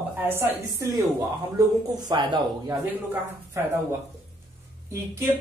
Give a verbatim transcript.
अब ऐसा इसलिए हुआ, हम लोगों को फायदा हो गया। देख लो कहाँ फायदा हुआ, ई के